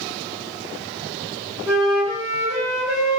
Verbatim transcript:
(no speech)